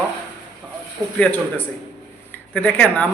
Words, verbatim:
প্রক্রিয়া চলতেছে। তো দেখেন